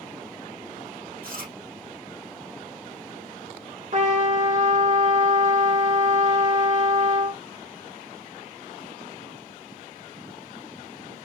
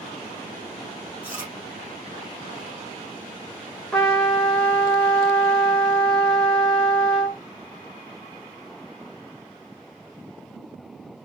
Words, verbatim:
(no speech)